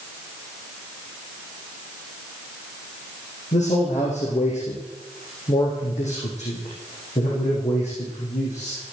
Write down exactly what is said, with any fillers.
This old house had wasted, more from disrepute than it would have wasted for use.